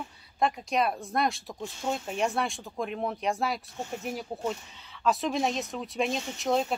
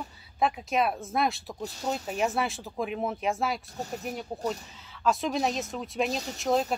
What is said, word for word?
Так как я знаю, что такое стройка, я знаю, что такое ремонт, я знаю, сколько денег уходит. Особенно, если у тебя нет человека,